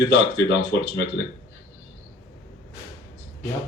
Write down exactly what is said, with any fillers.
Didacted, unfortunately. Yeah.